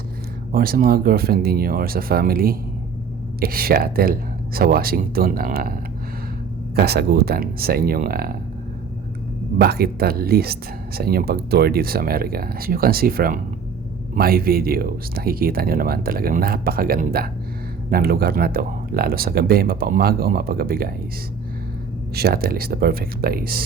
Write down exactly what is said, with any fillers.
or sa mga girlfriend niyo or sa family, eh shuttle sa Washington ang uh, kasagutan sa inyong uh, bucket list sa inyong pag-tour dito sa Amerika. As you can see from my videos, nakikita nyo naman talagang napakaganda ng lugar na to, lalo sa gabi, mapaumaga o mapagabi guys. Shuttle is the perfect place.